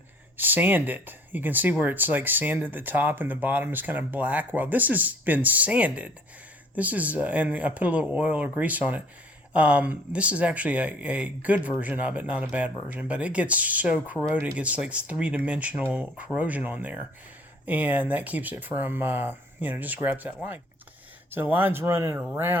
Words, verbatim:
sand it. You can see where it's like sand at the top and the bottom is kind of black. Well, this has been sanded. This is, uh, and I put a little oil or grease on it. Um, this is actually a, a good version of it, not a bad version, but it gets so corroded, it gets like three-dimensional corrosion on there. And that keeps it from, uh, you know, just grabs that line. So the line's running around.